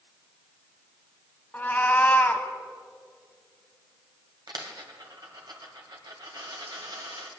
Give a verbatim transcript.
(no speech)